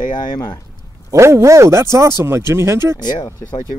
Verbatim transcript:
A I M I. Oh, whoa, that's awesome. Like Jimi Hendrix? Yeah, just like Jimi